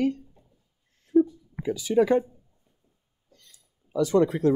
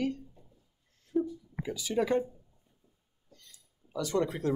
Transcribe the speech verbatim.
Get a pseudo code. I just want to quickly